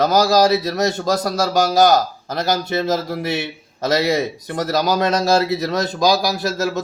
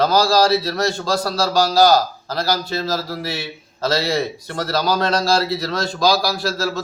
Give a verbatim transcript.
రమాగారి జన్మ శుభ సందర్భంగా అనకాం చేయడం జరుగుతుంది. అలాగే శ్రీమతి రమా మేడం గారికి జన్మ శుభాకాంక్షలు తెలుపుతూ